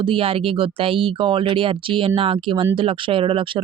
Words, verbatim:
ಅದು ಯಾರಿಗೆ ಗೊತ್ತಾ. ಈಗ ಆಲ್ರೆಡಿ ಅರ್ಜಿಯನ್ನು ಹಾಕಿ ಒಂದು ಲಕ್ಷ ಎರಡು ಲಕ್ಷ